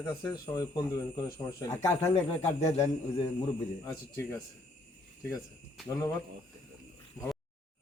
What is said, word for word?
কাছে সবাই ফোন দিবেন, কোনো সমস্যা নেই। কার্ড থাকলে একটা কার্ড দিয়ে দেন ওই যে মুরব্বিদের। আচ্ছা ঠিক আছে, ঠিক আছে, ধন্যবাদ।